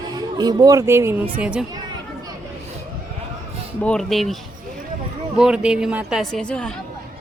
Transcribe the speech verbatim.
એ બોર દેવીનું છે. જો બોર દેવી બોર દેવી માતા છે. જો આ